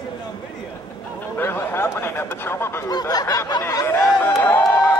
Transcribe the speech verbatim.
There's a happening at the Choma booth. A happening at the Choma booth.